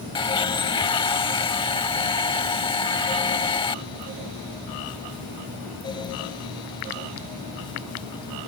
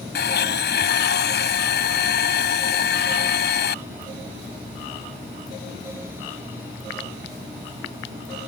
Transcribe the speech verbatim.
(no speech)